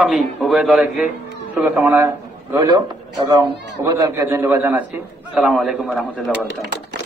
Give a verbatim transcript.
আমি উভয় দলকে শুভকামনা রইল এবং উভয় দলকে ধন্যবাদ জানাচ্ছি। আসসালামু আলাইকুম ওয়া রাহমাতুল্লাহি ওয়া বারাকাতুহু।